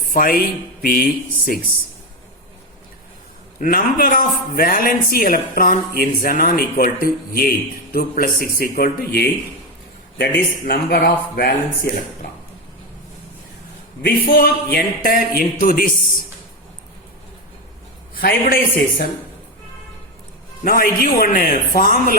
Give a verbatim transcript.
five p six. Number of valency electron in xenon equal to eight. two plus six equal to eight. That is number of valency electron. Before enter into this hybridization, now I give one uh, formula